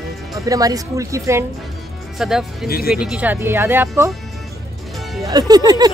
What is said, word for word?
और फिर हमारी स्कूल की फ्रेंड सदफ, जिनकी बेटी की शादी है, याद है आपको?